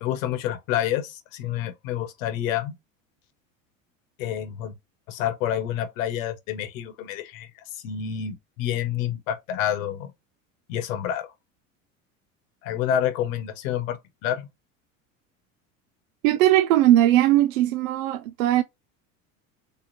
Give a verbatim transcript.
Me gustan mucho las playas, así me, me gustaría eh, encon- pasar por alguna playa de México que me deje así bien impactado y asombrado. ¿Alguna recomendación en particular? Yo te recomendaría muchísimo toda